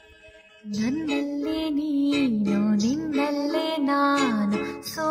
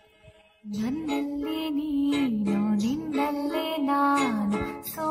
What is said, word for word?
ನನ್ನಲ್ಲೇ ನೀನು ನಿನ್ನಲ್ಲೇ ನಾನು.